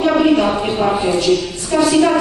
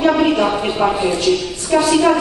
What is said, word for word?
Viabilità e parcheggi, scarsità